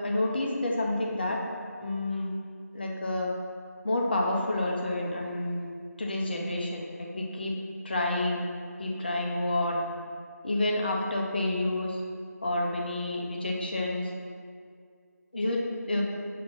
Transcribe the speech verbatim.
I noticed there's something that um, like uh, more powerful also in um, today's generation. Like we keep trying, keep trying, go on, even after failures or many rejections. You uh,